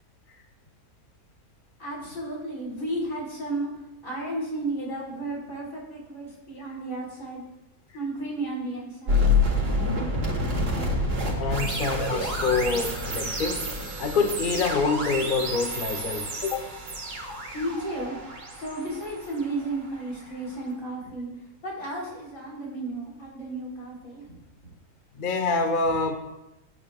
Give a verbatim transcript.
Absolutely. We had some arancini that were perfectly crispy on the outside and creamy on the inside. And that was so addictive. I could eat a whole plate of those myself. Me too. So besides amazing pastries and coffee, what else is on the menu at the new cafe? They have a